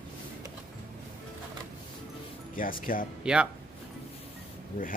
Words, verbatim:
Gas cap. Yep.